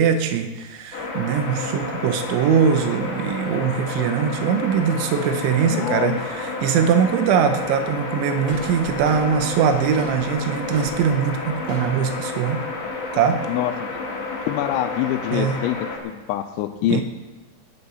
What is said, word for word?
né, um suco gostoso ou um refrigerante, uma bebida de sua preferência, cara, e você toma cuidado, tá? Pra não comer muito, que, que dá uma suadeira na gente, a gente transpira muito com arroz com suor, tá? Nossa, que maravilha de É, receita que você passou aqui.